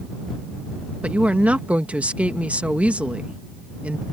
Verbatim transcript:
But you are not going to escape me so easily. In